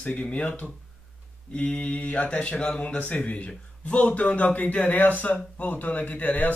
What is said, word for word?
segmento e até chegar no mundo da cerveja. Voltando ao que interessa, voltando ao que interessa,